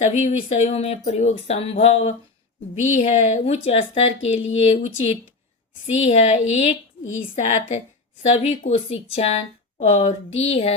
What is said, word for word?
तभी विषयों में प्रयोग संभव। बी है उच्च स्तर के लिए उचित। सी है एक ही साथ सभी को शिक्षण। और डी है